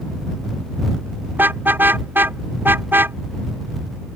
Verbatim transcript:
(no speech)